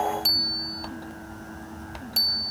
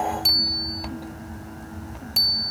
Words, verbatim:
(no speech)